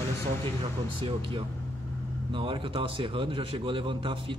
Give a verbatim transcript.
Olha só o que já aconteceu aqui, ó. Na hora que eu tava serrando, já chegou a levantar a fita.